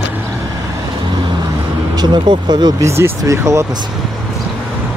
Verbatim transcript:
Чернаков провел бездействие и халатность.